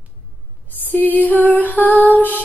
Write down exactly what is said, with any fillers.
See her how she